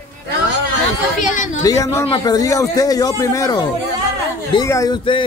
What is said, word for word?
Diga Norma, pero diga usted, yo primero. Diga usted.